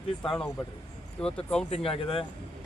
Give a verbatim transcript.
Please ತಗೊಂಡು ಹೋಗ್ಬೇಡ್ರಿ. ಇವತ್ತು ಕೌಂಟಿಂಗ್ ಆಗಿದೆ.